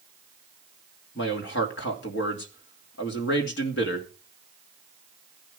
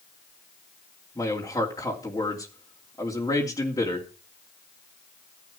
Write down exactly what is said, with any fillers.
My own heart caught the words. I was enraged and bitter.